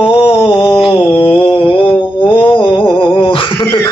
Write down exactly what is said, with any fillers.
Oh.